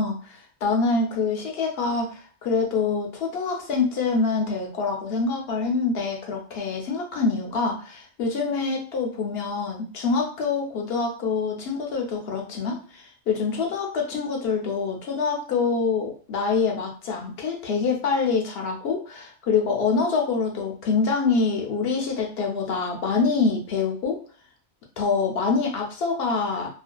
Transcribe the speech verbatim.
나는 그 시기가 그래도 초등학생쯤은 될 거라고 생각을 했는데 그렇게 생각한 이유가 요즘에 또 보면 중학교, 고등학교 친구들도 그렇지만 요즘 초등학교 친구들도 초등학교 나이에 맞지 않게 되게 빨리 자라고 그리고 언어적으로도 굉장히 우리 시대 때보다 많이 배우고 더 많이 앞서가